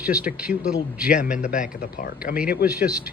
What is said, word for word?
just a cute little gem in the back of the park. I mean, it was just